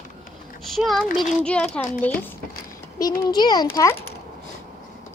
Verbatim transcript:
Şu an birinci yöntemdeyiz. Birinci yöntem